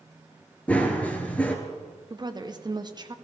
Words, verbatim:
Your brother is the most charming.